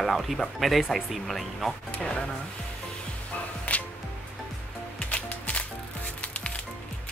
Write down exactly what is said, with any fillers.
เราที่แบบไม่ได้ใส่ซิมอะไรอย่างนี้เนาะแกะแล้วนะ